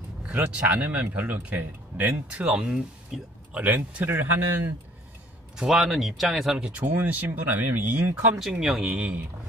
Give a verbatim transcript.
그렇지 않으면 별로 이렇게 렌트 없, 렌트를 하는 구하는 입장에서는 이렇게 좋은 신분은, 왜냐면 인컴 증명이